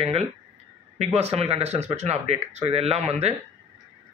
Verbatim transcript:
எங்கள் big pass Tamil contestants பற்றின update. So இதெல்லாம் வந்து